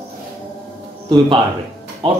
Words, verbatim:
তুমি পারবে।